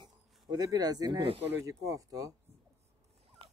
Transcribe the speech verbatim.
Ο, δεν πειράζει, είναι οικολογικό αυτό.